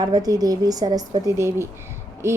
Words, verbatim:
పార్వతీదేవి, సరస్వతీదేవి ఈ